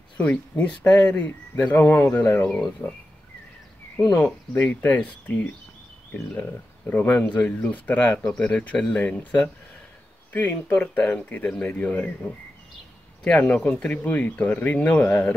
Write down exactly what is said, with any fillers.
sui misteri del Romano della Rosa, uno dei testi, il romanzo illustrato per eccellenza, più importanti del Medioevo, che hanno contribuito a rinnovare